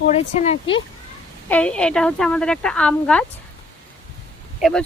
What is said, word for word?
পড়েছে নাকি। এই এটা হচ্ছে আমাদের একটা আম গাছ, এবার